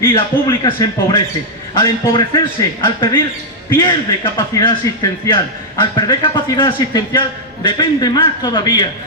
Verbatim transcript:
y la pública se empobrece. Al empobrecerse, al perder, pierde capacidad asistencial. Al perder capacidad asistencial depende más todavía